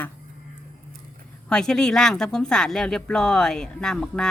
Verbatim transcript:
หอยเชอรี่ล่างทำความสะอาดแล้วเรียบร้อยน้ำหมักน้ำ